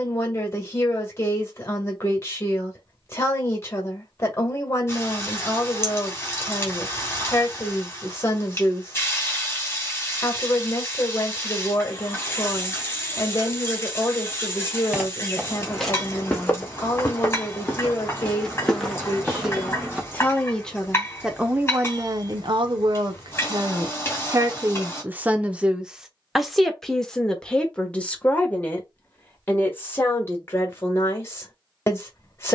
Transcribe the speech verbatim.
In wonder the heroes gazed on the great shield, telling each other that only one man in all the world could carry it, Heracles, the son of Zeus. Afterward Nestor went to the war against Troy, and then he was the oldest of the heroes in the camp of Agamemnon. All in wonder the heroes gazed on the great shield, telling each other that only one man in all the world could carry it, Heracles, the son of Zeus. I see a piece in the paper describing it, and it sounded dreadful nice.